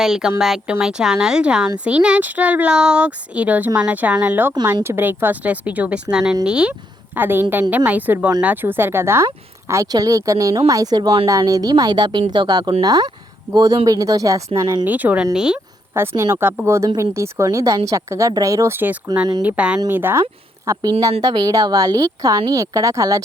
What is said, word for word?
Welcome back to my channel Jhansi natural blogs. ఈరోజు మన ఛానల్లో ఒక మంచి బ్రేక్ఫాస్ట్ రెసిపీ చూపిస్తున్నానండి. అదేంటంటే మైసూర్ బోండా. చూసారు కదా, యాక్చువల్గా ఇక్కడ నేను మైసూర్ బోండా అనేది మైదా పిండితో కాకుండా గోధుమ పిండితో చేస్తున్నానండి. చూడండి, ఫస్ట్ నేను ఒక కప్పు గోధుమ పిండి తీసుకొని దాన్ని చక్కగా డ్రై రోస్ట్ చేసుకున్నానండి ప్యాన్ మీద. ఆ పిండి అంతా వేడి అవ్వాలి, కానీ ఎక్కడ కలర్